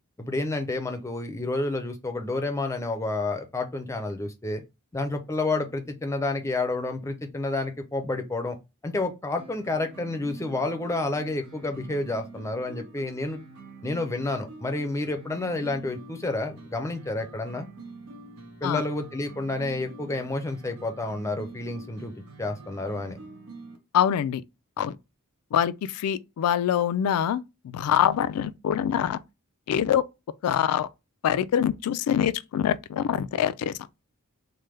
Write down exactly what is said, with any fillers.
ఇప్పుడేందంటే మనకు ఈ రోజుల్లో చూస్తే ఒక 'డోరేమాన్' అనే ఒక కార్టూన్ ఛానెల్ చూస్తే, దాంట్లో పిల్లవాడు ప్రతి చిన్నదానికి ఏడవడం, ప్రతి చిన్నదానికి కోప్పడిపోవడం. అంటే ఒక కార్టూన్ క్యారెక్టర్‌ని చూసి వాళ్ళు కూడా అలాగే ఎక్కువగా బిహేవ్ చేస్తున్నారు అని చెప్పి నేను నేను విన్నాను. మరి మీరెప్పుడన్నా ఇలాంటివి చూసారా? గమనించారా ఎక్కడన్నా? ఆ! పిల్లలు తెలియకుండానే ఎక్కువగా ఎమోషన్స్ అయిపోతా ఉన్నారు. ఫీలింగ్స్‌ని చూపిచ్చేస్తున్నారు అని. అవునండి. అవును. వాళ్ళకి ఫీ వాళ్ళలో ఉన్న భావనలు కూడానా ఏదో ఒక పరికరం చూసి నేర్చుకున్నట్టుగా మనం తయారు చేసాం.